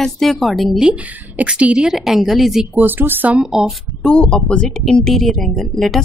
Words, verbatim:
as they accordingly exterior angle is equals to sum of two opposite interior angle. Let us